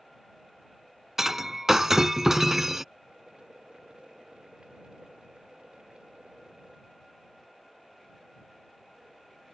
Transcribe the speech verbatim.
(no speech)